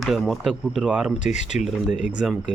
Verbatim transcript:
மொத்த கூட்டுறவு ஆரம்பித்த ஹிஸ்ட்ரியிலிருந்து எக்ஸாமுக்கு